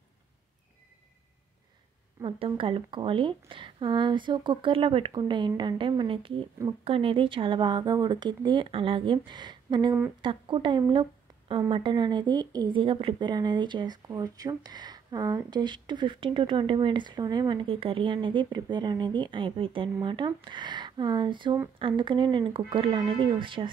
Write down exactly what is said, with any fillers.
మొత్తం కలుపుకోవాలి. సో కుక్కర్లో పెట్టుకుంటే ఏంటంటే మనకి ముక్క అనేది చాలా బాగా ఉడికింది. అలాగే మనం తక్కువ టైంలో మటన్ అనేది ఈజీగా ప్రిపేర్ అనేది చేసుకోవచ్చు. జస్ట్ ఫిఫ్టీన్ టు ట్వంటీ మినిట్స్లోనే మనకి కర్రీ అనేది ప్రిపేర్ అనేది అయిపోయింది అనమాట. సో అందుకనే నేను కుక్కర్లో అనేది యూస్ చేస్తాను.